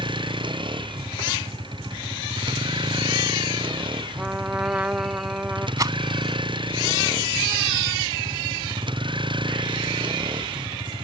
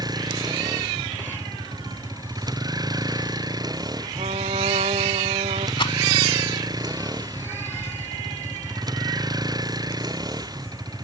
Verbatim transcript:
(no speech)